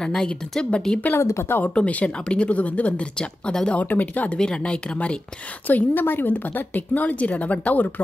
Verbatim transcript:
Run ஆகிட்டு இருந்துச்சு. But இப்போலாம் வந்து பார்த்தா ஆட்டோமேஷன் அப்படிங்கிறது வந்து வந்துருச்சு, அதாவது ஆட்டோமேட்டிக்காக அதுவே ரன் ஆகிக்கிற மாதிரி. ஸோ இந்த மாதிரி வந்து பார்த்தா டெக்னாலஜி ரெலவெண்ட்டாக ஒரு